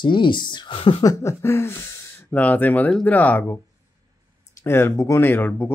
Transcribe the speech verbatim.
sinistro. La tema del drago. Era il buco nero, il buco